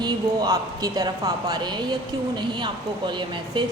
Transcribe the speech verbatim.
वो आपकी तरफ आ पा रहे हैं या क्यों नहीं आपको कॉल या मैसेज